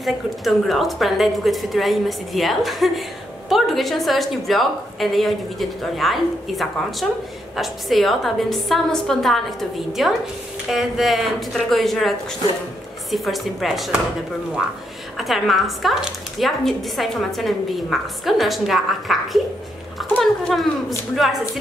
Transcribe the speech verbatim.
të ngrohtë, prandaj duket fytyra ime si t'vjell. Por duke qenë se është një vlog, edhe jo një video tutorial i zakonshëm, tash pse jo, ta bëjmë sa më spontane këtë videon, edhe t'ju tregoj gjërat kështu si first impression edhe për mua. Atëherë maska, jap një disa informacione mbi maskën, është nga Akaki. Akoma nuk kam zbuluar se si